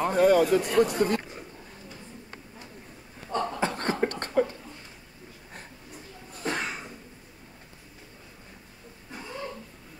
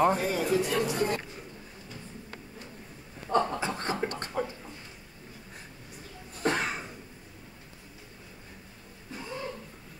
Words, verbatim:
Ja, ja, jetzt drückst du wieder. Oh Gott, oh Gott.